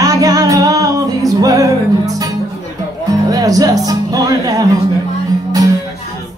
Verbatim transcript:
I got all these words, they're just pouring down.